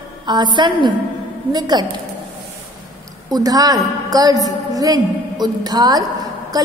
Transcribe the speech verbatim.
आसन्न, निकट। उधार, कर्ज, ऋण। उद्धार